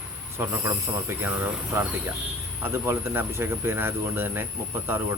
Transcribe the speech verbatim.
സ്വർണ്ണക്കുടം സമർപ്പിക്കാനുള്ള പ്രാർത്ഥിക്കാം. അതുപോലെ തന്നെ അഭിഷേകപ്രിയനായതുകൊണ്ട് തന്നെ മുപ്പത്താറ് കുടം